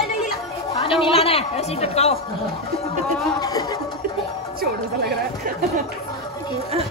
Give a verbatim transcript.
खाने नहीं लाना है, ऐसे ही टटकाओ। छोटा सा लग रहा है।